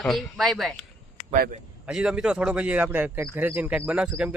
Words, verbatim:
Bye bye bye bye. હજી તો મિત્રો થોડુંક હજી આપણે કંઈક ઘરે જઈને કંઈક બનાવશું, કેમ કે